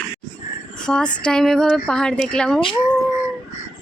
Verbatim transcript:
First time এভাবে পাহাড় দেখলাম।